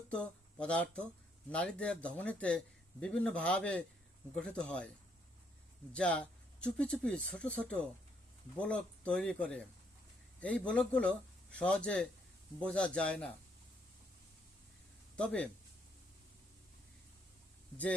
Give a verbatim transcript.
বিষাক্ত পদার্থ নারীদের ধমনীতে বিভিন্নভাবে গঠিত হয়, যা চুপি চুপি ছোট ছোট বলক তৈরি করে। এই বলকগুলো সহজে বোঝা যায় না, তবে যে